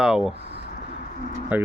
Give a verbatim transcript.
tao.